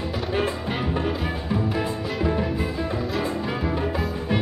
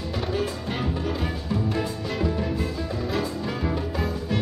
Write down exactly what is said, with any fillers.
(no speech)